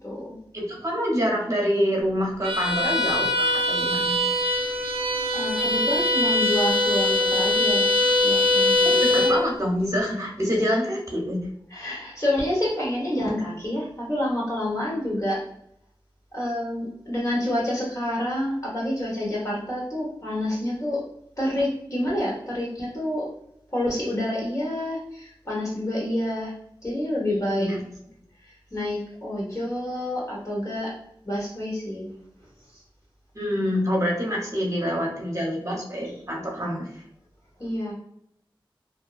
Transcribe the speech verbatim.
Tuh. Itu kamu jarak dari rumah ke kantornya jauh Kak, atau gimana? Eee, kebetulan cuman dua kilometer aja, dua Oh, kilometer. deket banget dong, bisa bisa jalan kaki ini. Sebenarnya sih pengennya jalan kaki ya, tapi lama-kelamaan juga, mmm, dengan cuaca sekarang, apalagi cuaca Jakarta tuh panasnya tuh terik, gimana ya, teriknya tuh polusi udara iya, panas juga iya. Jadi lebih baik Iya. naik ojol atau enggak busway sih. Hmm, oh berarti masih dilewatin jalur busway kantor kamu? Iya.